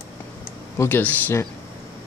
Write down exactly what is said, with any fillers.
Look at this shit.